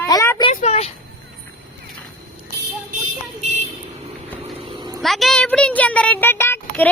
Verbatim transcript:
எல்லா பிளேஸ் போங்க. மகே எப்படி இருந்துச்சு அந்த ரெட் அட்டாக்?